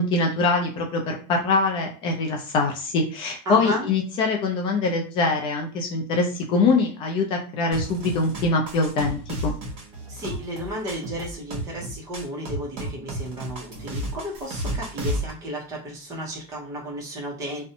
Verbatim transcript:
naturali proprio per parlare e rilassarsi. Poi Ah-ah. iniziare con domande leggere, anche su interessi comuni, aiuta a creare subito un clima più autentico. Sì, le domande leggere sugli interessi comuni devo dire che mi sembrano utili. Come posso capire se anche l'altra persona cerca una connessione autentica?